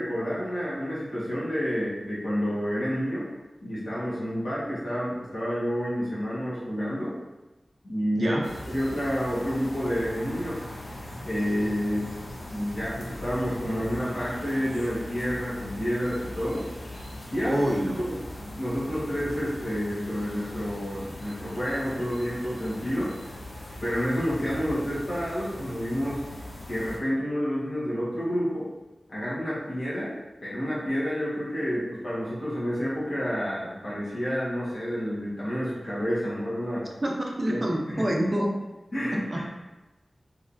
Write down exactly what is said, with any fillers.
recordar una, una situación de, de cuando era niño y estábamos en un parque, estaba, estaba yo y mis hermanos jugando y ¿Ya? había otra, otro grupo de, de niños. Eh, ya pues, estábamos como en una parte llena de tierra, con piedras y todo. Y ya, nosotros, nosotros tres este, sobre nuestro, nuestro juego, todo bien, todo tranquilo. Pero en eso nos quedamos los tres parados cuando vimos que de repente uno de los niños del otro grupo agarra una piedra, pero una piedra yo creo que pues, para nosotros en esa época parecía, no sé, del, del tamaño de su cabeza, ¿no? Una, no, bueno.